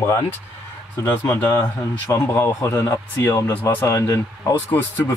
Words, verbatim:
Rand, sodass man da einen Schwamm braucht oder einen Abzieher, um das Wasser in den Ausguss zu befördern.